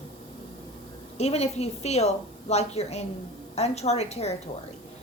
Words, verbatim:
even if you feel like you're in uncharted territory,